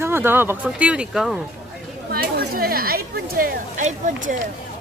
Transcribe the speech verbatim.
이상하다. 막상 띄우니까. 아이폰 줘요. 아이폰 줘요. 아이폰 줘요.